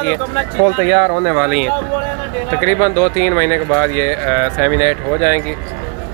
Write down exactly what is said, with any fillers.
Full तैयार होने वाली हैं। तकरीबन दो तीन महीने के बाद ये सेमिनेट हो जाएंगी